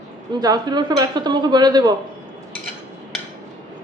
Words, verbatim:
যা ছিল সব একসাথে মুখে ভরে দেবো।